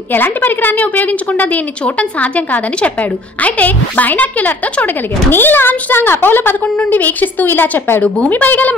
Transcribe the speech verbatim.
ఎలాంటి పరికరాన్ని ఉపయోగించకుండా దీన్ని చూడటం సాధ్యం కాదని చెప్పాడు. అయితే బైనాక్యులర్ తో చూడగలిగాడు. నీల్ ఆర్మ్స్ట్రాంగ్ అపోలో పదకొండు నుండి వీక్షిస్తూ ఇలా చెప్పాడు, భూమిపై గల